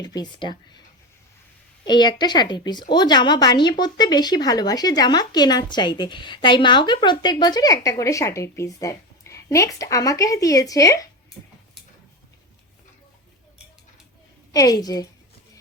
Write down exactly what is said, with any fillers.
পিসটা, এই একটা শার্টের পিস। ও জামা বানিয়ে পরতে বেশি ভালোবাসে জামা কেনার চাইতে, তাই মা ওকে প্রত্যেক বছরই একটা করে শার্টের পিস দেয়। নেক্সট আমাকে দিয়েছে এই যে